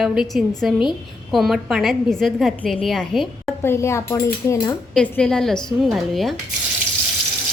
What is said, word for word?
एवढी चिंच मी कोमट पाण्यात भिजत घातलेली आहे. पहिले आपण इथे ना ठेचलेला लसूण घालूया.